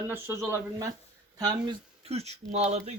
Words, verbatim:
söz ola bilməz. Təmiz Türk malıdır.